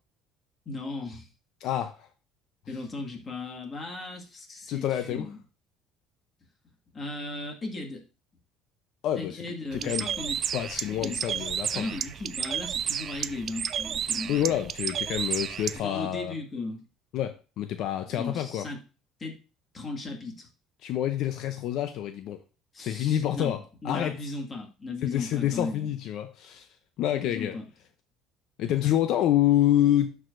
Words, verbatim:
Non. Ah. Ça fait longtemps que j'ai pas. Bah, tu t'en as été où? Euh. Egghead. Ah, bah, c'est quand même pas si loin de ça de la fin. Non, du tout. Bah, là, c'est toujours à Egghead. Hein. Oui, voilà, t'es quand même. Tu dois être à. Au début, quoi. Ouais, mais t'es pas. T'es incapable, quoi. Peut-être trente chapitres. Tu m'aurais dit Dressrosa, Rosa, je t'aurais dit bon, c'est fini pour non, toi. Arrête. N'abusons pas. C'est des sangs finis, tu vois. Non, ok, ok. Et t'aimes toujours autant ou